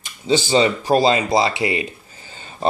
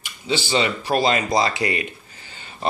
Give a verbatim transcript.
This is a Proline Blockade.